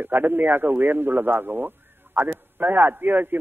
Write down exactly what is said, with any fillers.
கடுமையாக உயர்ந்துள்ளதாகவும் அதே அத்தியாவசிய